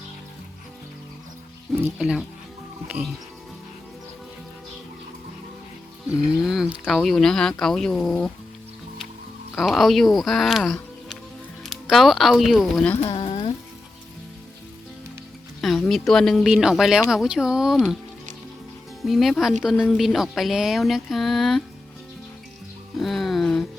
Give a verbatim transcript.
Hindi pala. Okay.อืมเกาอยู่นะคะเกาอยู่เกาเอาอยู่ค่ะเกาเอาอยู่นะคะอ่ามีตัวหนึ่งบินออกไปแล้วค่ะผู้ชมมีแม่พันธุ์ตัวหนึ่งบินออกไปแล้วนะคะอ่า